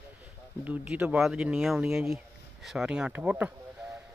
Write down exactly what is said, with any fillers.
दूजी तो बाद जिन्नियां आउंदियां जी सारियां अठ फुट